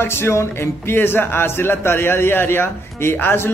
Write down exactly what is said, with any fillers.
acción, empieza a hacer la tarea diaria y hazlo